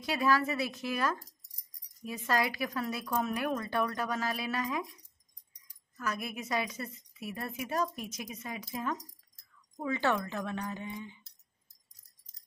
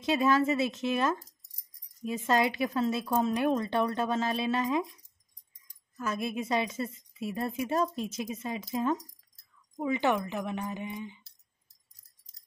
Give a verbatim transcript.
देखिए ध्यान से देखिएगा, ये साइड के फंदे को हमने उल्टा उल्टा बना लेना है। आगे की साइड से सीधा सीधा और पीछे की साइड से हम उल्टा उल्टा बना रहे हैं।